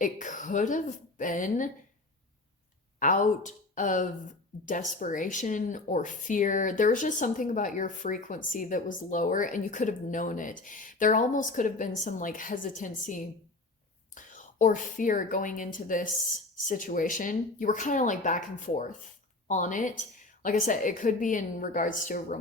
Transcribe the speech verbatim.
it could have been out of desperation or fear. There was just something about your frequency that was lower, and you could have known it. There almost could have been some like hesitancy or fear going into this situation. You were kind of like back and forth on it. Like I said, it could be in regards to a